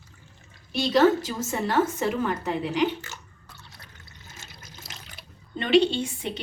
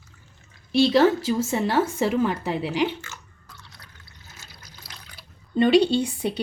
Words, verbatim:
ಈಗ ಜ್ಯೂಸನ್ನು ಸರ್ವ್ ಮಾಡ್ತಾ ಇದ್ದೇನೆ. ನೋಡಿ, ಈ ಸೆಕೆ